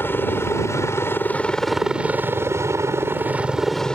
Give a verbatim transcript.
(no speech)